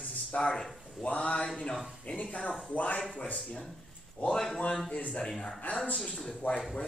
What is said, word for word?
started. Why, you know, any kind of why question. All I want is that in our answers to the why question,